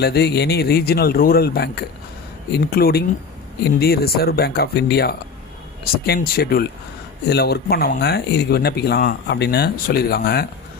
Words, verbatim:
அல்லது any regional rural bank including in the reserve bank of India second schedule இதில் work பண்ணவங்க இதுக்கு விண்ணப்பிக்கலாம் அப்படின்னு சொல்லியிருக்காங்க.